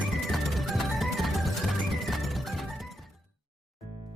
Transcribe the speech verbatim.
(no speech)